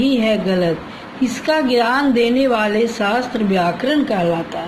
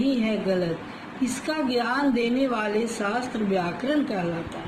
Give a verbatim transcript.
ही है गलत। इसका ज्ञान देने वाले शास्त्र व्याकरण कहलाता है।